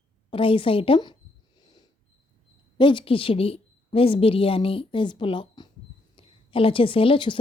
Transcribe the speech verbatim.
Rice item, veg khichdi, veg biryani, veg pulao ఎలా చేసేయాలో చూసాం.